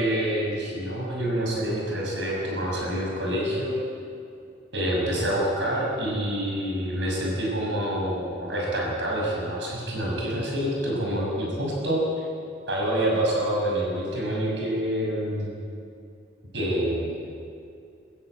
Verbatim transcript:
Eh, dije, no, yo voy a hacer esto, voy a hacer esto. Cuando salí del colegio, eh, empecé a buscar y me sentí como estancado. Dije, no, sé que no quiero hacer esto. Como, y justo algo había pasado en el último año que, que